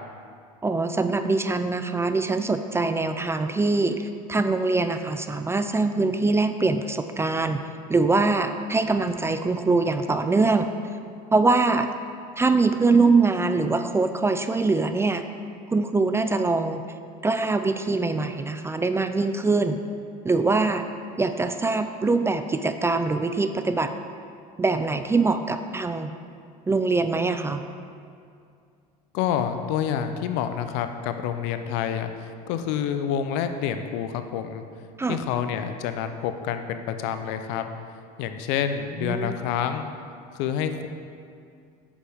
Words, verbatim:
อ๋อสำหรับดิฉันนะคะดิฉันสนใจแนวทางที่ทางโรงเรียนนะคะสามารถสร้างพื้นที่แลกเปลี่ยนประสบการณ์หรือว่าให้กำลังใจคุณครูอย่างต่อเนื่องเพราะว่าถ้ามีเพื่อนร่วมงานหรือว่าโค้ชคอยช่วยเหลือเนี่ยคุณครูน่าจะลองกล้าวิธีใหม่ๆนะคะได้มากยิ่งขึ้นหรือว่าอยากจะทราบรูปแบบกิจกรรมหรือวิธีปฏิบัติแบบไหนที่เหมาะกับทางโรงเรียนไหมอะคะก็ตัวอย่างที่เหมาะนะครับกับโรงเรียนไทยอ่ะก็คือวงแลกเปลี่ยนครูครับผมค่ะที่เขาเนี่ยจะนัดพบกันเป็นประจำเลยครับอย่างเช่นอืเดือนละคมรั้งคือให้